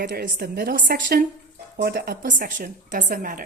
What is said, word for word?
Whether it's the middle section or the upper section, doesn't matter.